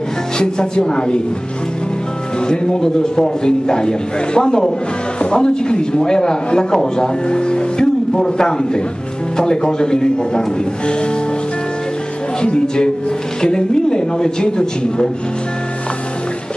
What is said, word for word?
sensazionali nel mondo dello sport in Italia, quando, quando il ciclismo era la cosa più importante tra le cose meno importanti. Si dice che nel millenovecentocinque